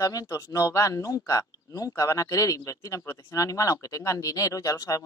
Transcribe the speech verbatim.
ayuntamientos no van nunca, nunca van a querer invertir en protección animal, aunque tengan dinero, ya lo sabemos